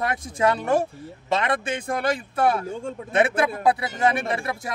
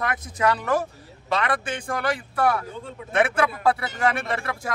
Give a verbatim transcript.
సాక్షి channel భారతదేశంలో ఇంత దరిద్రపు పత్రిక కానీ దరిద్రపు